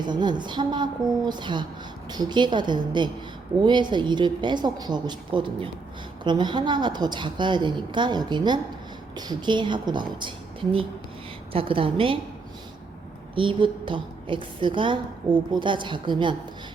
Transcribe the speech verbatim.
에서는 삼하고 사 두 개가 되는데 오에서 이를 빼서 구하고 싶거든요. 그러면 하나가 더 작아야 되니까 여기는 두 개 하고 나오지. 됐니? 자, 그 다음에 이부터 x가 오보다 작으면